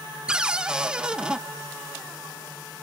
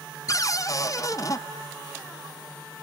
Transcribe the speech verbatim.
(no speech)